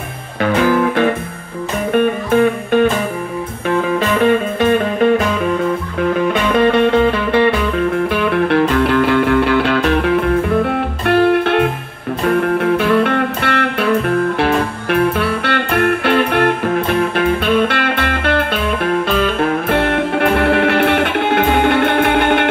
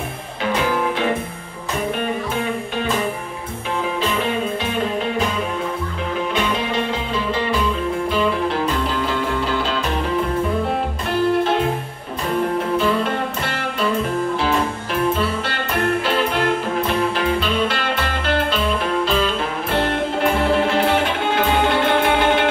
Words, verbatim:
(no speech)